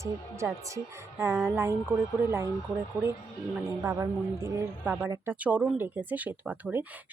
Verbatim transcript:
যাচ্ছে যাচ্ছি লাইন করে করে লাইন করে করে মানে বাবার মন্দিরের বাবার একটা চরণ রেখেছে শ্বেত পাথরে,